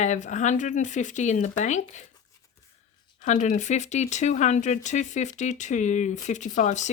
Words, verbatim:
I have one hundred fifty in the bank, one hundred fifty, two hundred, two fifty, two fifty-five,